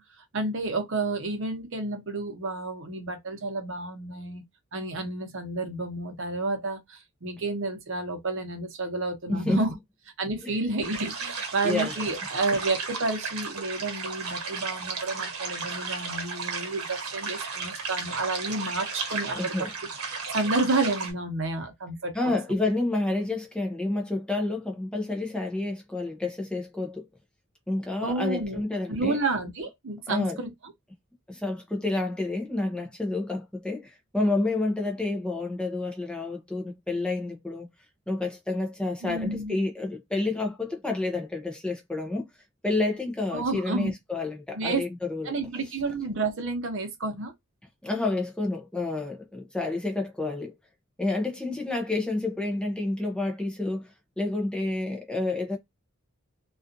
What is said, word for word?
అంటే ఒక ఈవెంట్‌కెళ్ళినప్పుడు వావ్! నీ బట్టలు చాలా బావున్నాయి అని అనిన సందర్భము. తర్వాత మీకేం తెలుసురా లోపల నేనెంత స్ట్రగల్ అవుతున్నానో అని ఫీల్ అయ్యి యాహ్! వాళ్ళకి ఆహ్, వ్యక్తపరిచి లేదండి బట్టలు బాగున్నా కూడా నాకు చాలా ఇబ్బందిగా ఉంది. వెళ్లి డ్రెస్ చేంజ్ చేసుకొనొస్తాను. అలా అన్నీ మార్చుకొని హుహు. అన్నటువంటి సందర్భాలేమన్నా ఉన్నాయా కంఫర్ట్ ఆ! కోసం? ఇవన్నీ మ్యారేజెస్‌కే అండి. మా చుట్టాల్లో కంపల్సరీ శారీయే ఏసుకోవాలి. డ్రెసెస్ ఏసుకోవద్దు. ఇంకా ఓహ్! అదెట్లుంటదంటే రూలా అది? మీకు ఆ! సంస్కృతా? సంస్కృతి లాంటిదే. నాకు నచ్చదు. కాకపోతే మా మమ్మీ ఏమంటదంటే, "ఏ బావుండదు. అట్లా రావద్దు. నీకు పెళ్లయిందిప్పుడు. నువ్వు ఖచ్చితంగా చ సారీ అంటే హ్మ్. సి పెళ్లి కాకపోతే పర్లేదంట డ్రెస్సులేసుకోవడము. పెళ్లయితే ఇంకా ఓహో! చీరనే ఏసుకోవాలంట." వేస్ అదేంటో రూల్. కానీ ఇప్పటికి గూడా మీరు డ్రెస్సులింకా వేసుకోరా? అహా! వేసుకోను. ఆహ్, శారీసే కట్టుకోవాలి. ఎ అంటే చిన్న చిన్న అకేషన్స్ ఇప్పుడేంటంటే ఇంట్లో పార్టీసు లేకుంటే ఆహ్, ఏదైనా